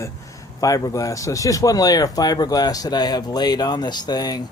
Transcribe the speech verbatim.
fiberglass. So it's just one layer of fiberglass that I have laid on this thing.